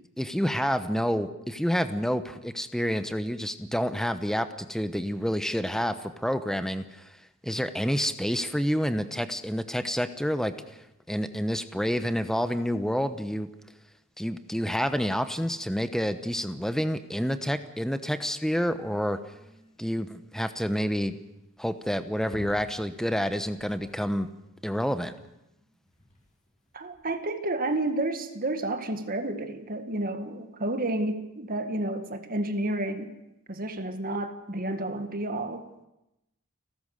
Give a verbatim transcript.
if you have no if you have no p- experience or you just don't have the aptitude that you really should have for programming, is there any space for you in the tech in the tech sector, like in in this brave and evolving new world? Do you do you do you have any options to make a decent living in the tech in the tech sphere, or do you have to maybe hope that whatever you're actually good at isn't going to become irrelevant? Uh, I think there, I mean, there's there's options for everybody. That, you know, coding, that, you know, it's like engineering position is not the end all and be all.